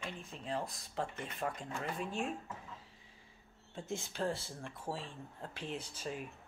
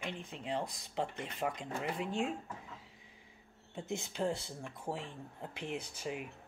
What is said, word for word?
anything else but their fucking revenue. But this person, the Queen, appears to